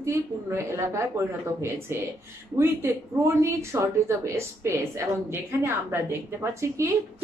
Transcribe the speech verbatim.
পূর্ণ এলাকায় পরিণত হয়েছে with a chronic shortage of speech, এবং যেখানে আমরা দেখতে পাচ্ছি কি